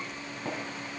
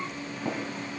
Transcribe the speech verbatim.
(no speech)